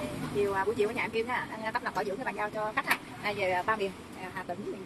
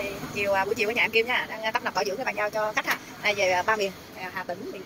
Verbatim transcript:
Chiều buổi chiều ở nhà em Kim nha, đang tấp nập bảo dưỡng cái bàn giao cho khách ha. Đây về ba miền, Hà Tĩnh, miền